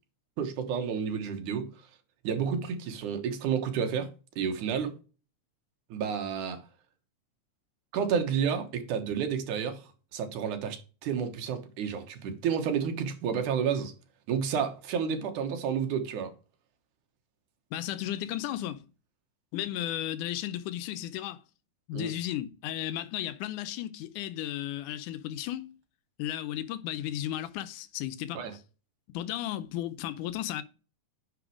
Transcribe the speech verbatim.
Je pense par exemple dans le niveau du jeu vidéo, il y a beaucoup de trucs qui sont extrêmement coûteux à faire. Et au final, bah, quand t'as de l'I A et que t'as de l'aide extérieure, ça te rend la tâche tellement plus simple. Et genre, tu peux tellement faire des trucs que tu pourrais pas faire de base. Donc ça ferme des portes et en même temps ça en ouvre d'autres, tu vois. Bah, ça a toujours été comme ça en soi. Même euh, dans les chaînes de production, et cetera. Des Mm. usines. Euh, maintenant, il y a plein de machines qui aident euh, à la chaîne de production. Là où à l'époque, bah, il y avait des humains à leur place. Ça n'existait pas. Ouais. Pourtant, pour, enfin, pour autant, ça